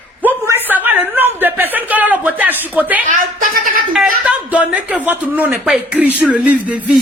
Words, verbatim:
Vous pouvez savoir le nombre de personnes qui ont leur beauté à chicoter, étant donné que votre nom n'est pas écrit sur le livre de vie.